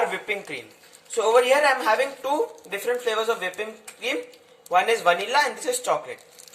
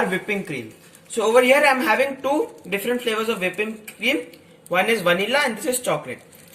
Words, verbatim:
whipping cream. So over here I am having two different flavors of whipping cream. One is vanilla and this is chocolate.